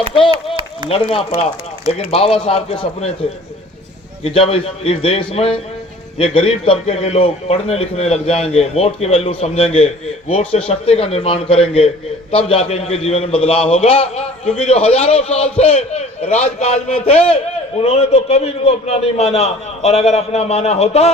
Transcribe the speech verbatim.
आपको लड़ना पड़ा, लेकिन बाबा साहब के सपने थे कि जब इस, इस देश में ये गरीब तबके के लोग पढ़ने लिखने लग जाएंगे, वोट की वैल्यू समझेंगे, वोट से शक्ति का निर्माण करेंगे, तब जाके इनके जीवन में बदलाव होगा। क्योंकि जो हजारों साल से राजकाज में थे उन्होंने तो कभी इनको अपना नहीं माना, और अगर अपना माना होता